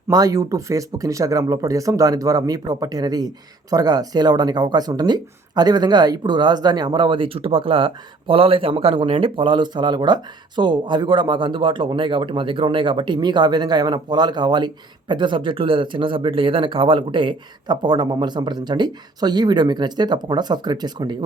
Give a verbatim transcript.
మా YouTube, Facebook, ఇన్స్టాగ్రామ్లో upload చేస్తాం. దాని ద్వారా మీ ప్రాపర్టీ అనేది త్వరగా సేల్ అవ్వడానికి అవకాశం ఉంటుంది. అదేవిధంగా ఇప్పుడు రాజధాని అమరావతి చుట్టుపక్కల పొలాలు అయితే అమ్మకానికి ఉన్నాయండి, పొలాలు స్థలాలు కూడా. సో అవి కూడా మాకు అందుబాటులో ఉన్నాయి కాబట్టి, మా దగ్గర ఉన్నాయి కాబట్టి, మీకు ఆ విధంగా ఏమైనా పొలాలు కావాలి, పెద్ద సబ్జెక్టులు లేదా చిన్న సబ్జెక్టులు ఏదైనా కావాలనుకుంటే తప్పకుండా మమ్మల్ని సంప్రదించండి. సో ఈ వీడియో మీకు నచ్చితే తప్పకుండా సబ్స్క్రైబ్ చేసుకోండి.